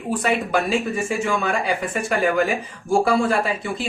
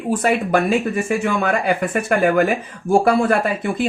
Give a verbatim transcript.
oocyte बनने की वजह से जो हमारा एफ एस एच का लेवल है वो कम हो जाता है, क्योंकि